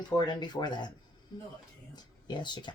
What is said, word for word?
pour it in before that. No, I can't. Yes, you can.